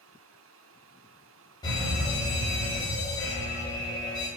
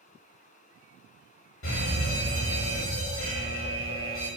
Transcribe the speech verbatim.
(no speech)